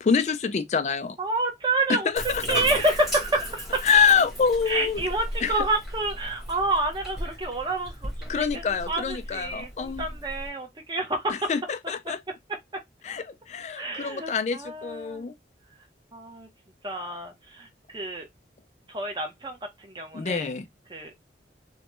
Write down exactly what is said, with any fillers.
보내줄 수도 있잖아요. 아 짠해 어떡해. 이모티콘 하트 아 아내가 그렇게 원하면서 그러니까요 그러니까요 짠데 어. 어떡해요. 그런 것도 안 해주고 아, 아 진짜 그 저희 남편 같은 경우는 네. 그